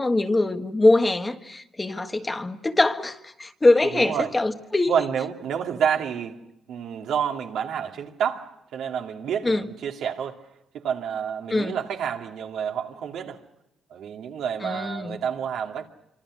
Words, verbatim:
Hông, những người mua hàng á, thì họ sẽ chọn TikTok, người bán Đúng hàng sẽ rồi. chọn Shopee. Chứ còn nếu nếu mà thực ra thì, ừm, do mình bán hàng ở trên TikTok, cho nên là mình biết thì mình Ừm. chia sẻ thôi. Chứ còn, ờ, mình nghĩ Ừm. là khách hàng thì nhiều người họ cũng không biết đâu. Bởi vì những người mà người Ừm. ta mua hàng một cách